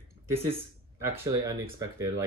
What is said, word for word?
This is actually unexpected. Like